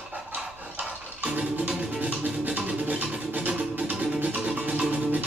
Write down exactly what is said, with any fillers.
(no speech)